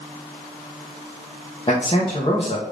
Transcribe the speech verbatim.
At Santa Rosa